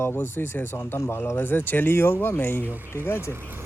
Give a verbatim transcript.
অবশ্যই সে সন্তান ভালোবাসে, ছেলেই হোক বা মেয়েই হোক, ঠিক আছে।